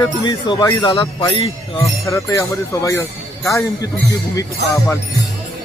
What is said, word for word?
तुम्ही सहभागी झालात पायी, खरं तर यामध्ये सहभागी झालात, काय नेमकी तुमची भूमिका पालखी?